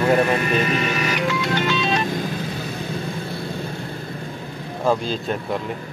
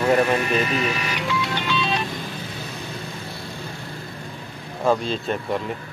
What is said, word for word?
वगैरह मैंने दे दी है। अब ये चेक कर ले।